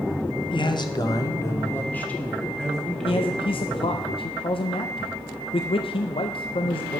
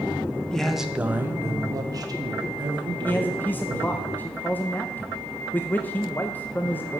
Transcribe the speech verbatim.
Yeah, it's a guy and lunch together every day. He has a piece of cloth, which he calls a napkin, with which he wipes from his